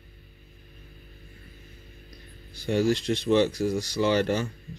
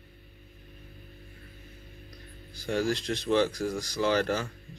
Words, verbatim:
So this just works as a slider.